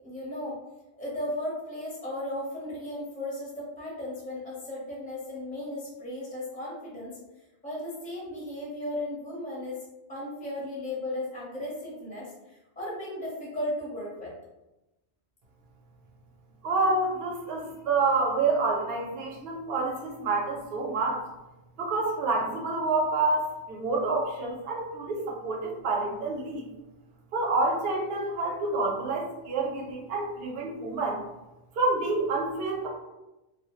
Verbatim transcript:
You know, the workplace or often reinforces the patterns when assertiveness in men is praised as confidence, while the same behavior in women is unfairly labeled as aggressiveness or being difficult to work with. Well, this is the where organizational policies matter so much because flexible work hours, remote options, and truly supportive parental leave for all gender help to normalize caregiving and prevent women from being unfair